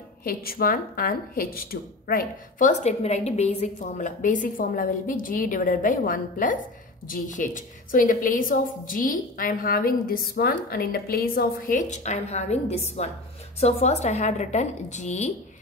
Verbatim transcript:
H one and H two, right? First, let me write the basic formula. Basic formula will be G divided by one plus G H. So, in the place of G, I am having this one, and in the place of H, I am having this one. So, first I had written G